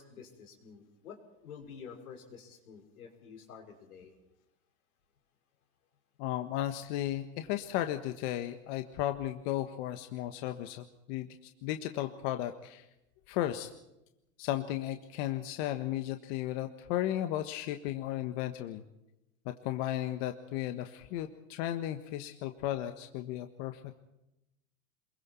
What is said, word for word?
business move? What will be your first business move if you started today? Um, honestly, if I started today, I'd probably go for a small service or dig- digital product first, something I can sell immediately without worrying about shipping or inventory. But combining that with a few trending physical products could be a perfect.